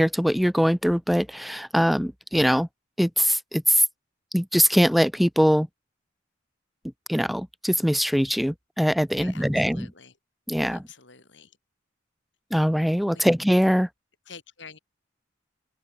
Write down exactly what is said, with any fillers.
to what you're going through, but, um, you know, it's it's you just can't let people, you know, just mistreat you a at the end of the day. Absolutely. Yeah. Absolutely. All right. Well, But take care. take care.